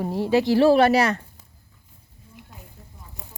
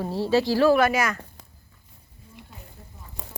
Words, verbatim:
นี้ได้กี่ลูกแล้วเนี่ย